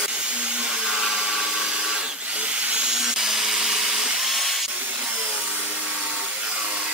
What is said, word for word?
(no speech)